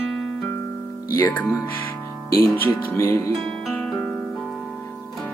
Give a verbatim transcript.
Yıkmış, incitmiş